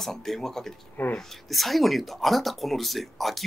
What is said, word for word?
さん電話かけてきて、うん、で最後に言った「あなたこの留守電空き